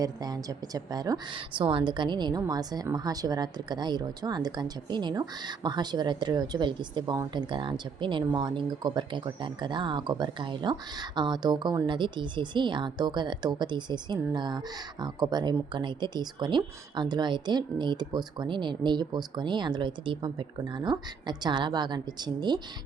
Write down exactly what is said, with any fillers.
తీరుతాయని చెప్పి చెప్పారు. సో అందుకని నేను మాస మహాశివరాత్రి కదా ఈరోజు, అందుకని చెప్పి నేను మహాశివరాత్రి రోజు వెలిగిస్తే బాగుంటుంది కదా అని చెప్పి నేను మార్నింగ్ కొబ్బరికాయ కొట్టాను కదా, ఆ కొబ్బరికాయలో తోక ఉన్నది తీసేసి ఆ తోక తోక తీసేసి కొబ్బరి ముక్కనైతే తీసుకొని అందులో అయితే నెయ్యి పోసుకొని నెయ్యి పోసుకొని అందులో అయితే దీపం పెట్టుకున్నాను. నాకు చాలా బాగా అనిపించింది.